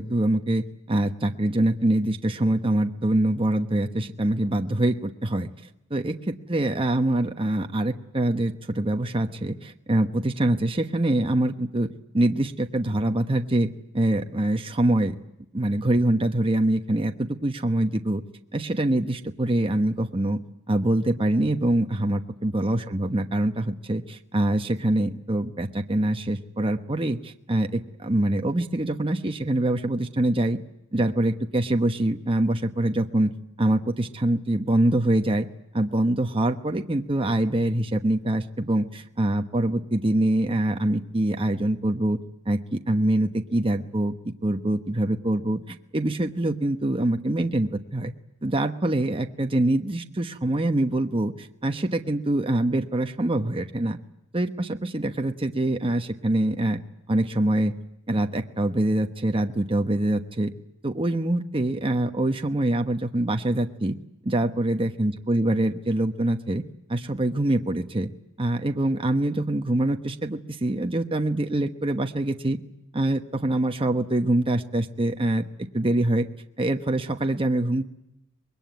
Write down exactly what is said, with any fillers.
যেহেতু আমাকে আ চাকরির জন্য একটা নির্দিষ্ট সময় তো আমার জন্য বরাদ্দ হয়ে আছে, সেটা আমাকে বাধ্য হয়েই করতে হয়। তো এক্ষেত্রে আ আমার আ আরেকটা যে ছোট ব্যবসা আছে, অ্যা প্রতিষ্ঠান আছে, সেখানে আমার কিন্তু নির্দিষ্ট একটা ধরা-বাঁধার যে অ্যা আ সময়, মানে ঘড়ি-ঘন্টা ধরে আমি এখানে এতটুকুই সময় দিব, আ সেটা নির্দিষ্ট করে আমি কখনো আ বলতে পারিনি এবং আমার পক্ষে বলাও সম্ভব না। কারণটা হচ্ছে আ সেখানে তো বেচা-কেনা শেষ করার পরে আ এক মানে অফিস থেকে যখন আসি সেখানে ব্যবসা প্রতিষ্ঠানে যাই। যার পরে একটু ক্যাশে বসি। আ বসার পরে যখন আমার প্রতিষ্ঠানটি বন্ধ হয়ে যায়, আ বন্ধ হওয়ার পরে কিন্তু আয়-ব্যয়ের হিসাব-নিকাশ এবং আ পরবর্তী দিনে আ আমি কি আয়োজন করব, আ কি আ মেনুতে কি রাখবো, কি করব, কিভাবে করব, এই বিষয়গুলো কিন্তু আমাকে মেইনটেইন করতে হয়। তো যার ফলে একটা যে নির্দিষ্ট সময় আমি বলব, আ সেটা কিন্তু আ বের করা সম্ভব হয়ে ওঠে না। তো এর পাশাপাশি দেখা যাচ্ছে যে আ সেখানে অ্যা অনেক সময় রাত একটাও বেজে যাচ্ছে, রাত দুইটাও বেজে যাচ্ছে। তো ওই মুহূর্তে অ্যা ওই সময়ে আবার যখন বাসায় যাচ্ছি, যাওয়ার পরে দেখেন যে পরিবারের যে লোকজন আছে আ সবাই ঘুমিয়ে পড়েছে। আ এবং আমিও যখন ঘুমানোর চেষ্টা করতেছি, আ যেহেতু আমি দে লেট করে বাসায় গেছি, আ তখন আমার স্বভাবতই ঘুমটা আসতে, আসতে অ্যা একটু দেরি হয়। এর ফলে সকালে যে আমি ঘুম